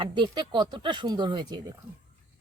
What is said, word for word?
আর দেখতে কতটা সুন্দর হয়েছে দেখুন।